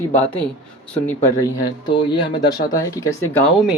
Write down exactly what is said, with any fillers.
की बातें सुननी पड़ रही हैं। तो ये हमें दर्शाता है कि कैसे गाँव में